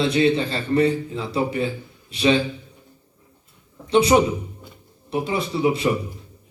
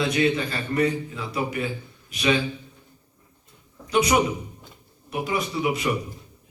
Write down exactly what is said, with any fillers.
Mam nadzieję, tak jak my na topie, że do przodu, po prostu do przodu.